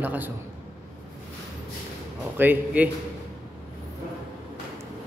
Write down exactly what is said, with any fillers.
Lakas oh. Okay, okay.